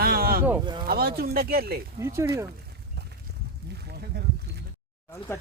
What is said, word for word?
അപ്പൊ ചുണ്ടൊക്കെ അല്ലേ ഈ ചെടിയാണ്.